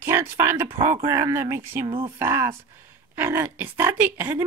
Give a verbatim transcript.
Can't find the program that makes you move fast. And uh, is that the enemy?